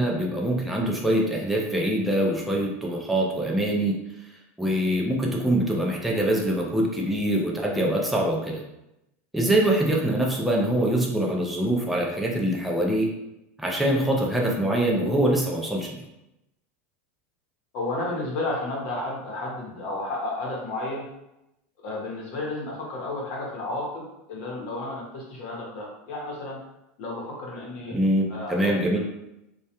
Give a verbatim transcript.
بيبقى ممكن عنده شوية أهداف بعيدة وشوية طموحات وأماني، وممكن تكون بتبقى محتاجة بذل مجهود كبير وتعدّي أوقات صعبة وكده. إزاي الواحد يقنع نفسه بقى إن هو يصبر على الظروف وعلى الحاجات اللي حواليه عشان خاطر هدف معيّن وهو لسه ما وصلش ليه؟ هو أنا بالنسبة لي عشان أبدأ أحد أحدد أو أحقق هدف معين، آآ بالنسبة لي لازم أفكّر أول حاجة في العواقب اللي أنا لو أنا ما نفذتش الهدف ده، يعني مثلًا لو بافكّر إن إني إمم، تمام آآ جميل.